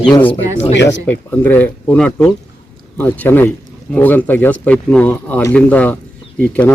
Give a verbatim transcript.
ಏನು gas pipe ಅಂದರೆ Poona to Chennai ಹೋಗೋಂಥ gas ಪೈಪ್ನು ಅಲ್ಲಿಂದ ಈ ಕೆನಾಲ್